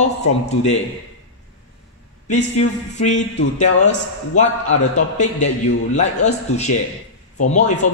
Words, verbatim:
from today. Please feel free to tell us what are the topics that you like us to share. For more information,